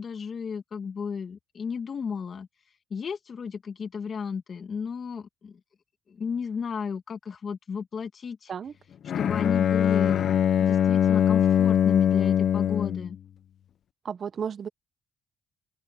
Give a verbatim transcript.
даже как бы и не думала. Есть вроде какие-то варианты, но, м, не знаю, как их вот воплотить, Так. чтобы они были действительно комфортными для этой погоды. А вот, может быть